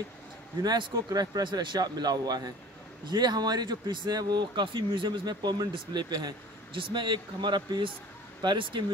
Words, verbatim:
UNESCO craft price Asia मिला हुआ है। ये हमारी जो पीस हैं वो काफ़ी म्यूजियम्स में परमानेंट डिस्प्ले पे हैं, जिसमें एक हमारा पीस पेरिस के